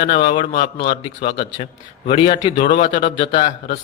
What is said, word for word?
વાવડમાં આપનું હાર્દિક સ્વાગત છે। વડિયાથી ધોળવા તરફ જતા